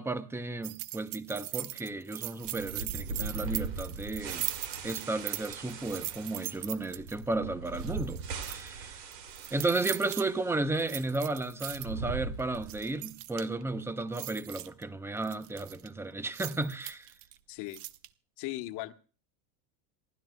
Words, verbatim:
parte pues vital, porque ellos son superhéroes y tienen que tener la libertad de establecer su poder como ellos lo necesiten para salvar al mundo. Entonces siempre estuve como en, ese, en esa balanza de no saber para dónde ir. Por eso me gusta tanto esa película, porque no me deja dejar de pensar en ella. Sí, sí, igual.